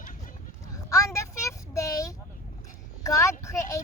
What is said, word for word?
On the fifth day, God created